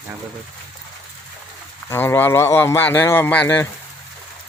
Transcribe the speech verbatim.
เอารอรออ้อมบ้านเลยอ้อมบ้านเลย